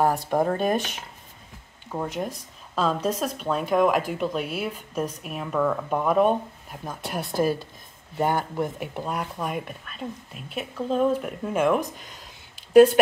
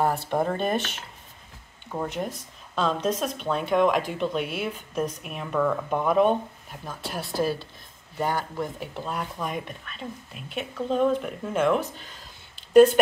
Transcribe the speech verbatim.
Glass butter dish. Gorgeous. Um, this is Blanco, I do believe, this amber bottle. I have not tested that with a black light, but I don't think it glows, but who knows. This